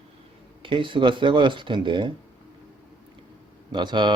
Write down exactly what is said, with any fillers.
케이스가 새 거였을 텐데 나사